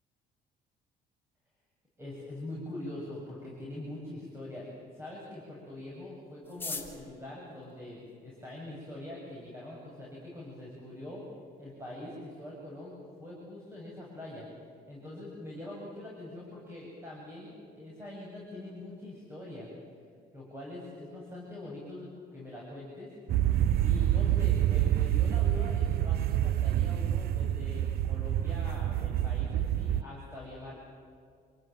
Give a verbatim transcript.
Es, es muy curioso porque tiene mucha historia. ¿Sabes que Puerto Viejo fue como el lugar donde está en la historia que llegaron a Costa Rica y cuando se descubrió el país, Cristóbal Colón, fue justo en esa playa? Entonces me llama mucho la atención porque también esa isla tiene mucha historia, lo cual es, es bastante bonito que me la cuentes. Y no sé, me, me dio la duda de cuánto gastaría uno desde Colombia, el país en sí, hasta viajar.